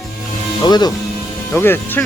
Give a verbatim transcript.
여기도 여기 칠